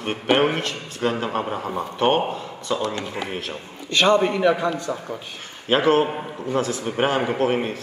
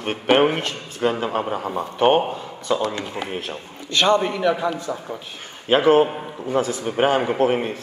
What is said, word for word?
wypełnić względem Abrahama to, co o nim powiedział. Ich habe ihn erkannt, sagt Gott. Ja go, u nas jest, wybrałem go, powiem,